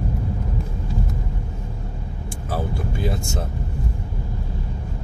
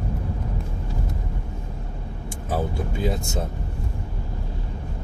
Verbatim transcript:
Autopijaca